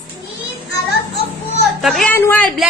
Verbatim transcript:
طب ايه انواع البلاك؟